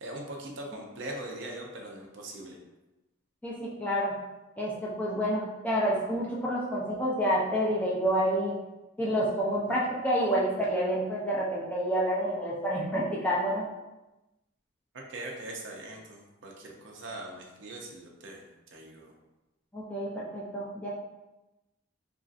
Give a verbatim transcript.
Es un poquito complejo, diría yo, pero no imposible. Sí, sí, claro. Este, pues bueno, te agradezco mucho por los consejos, ya te diré yo ahí si los pongo en práctica, igual estaría bien pues de repente ahí hablar en inglés para ir practicando, ¿no? Ok, ok, está bien. Entonces, cualquier cosa me escribes y yo te, te ayudo. Ok, perfecto, ya